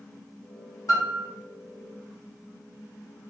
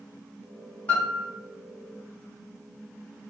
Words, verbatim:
(no speech)